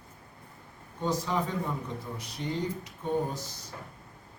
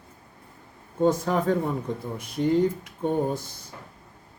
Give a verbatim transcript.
cos হাফের মান কত? Shift cos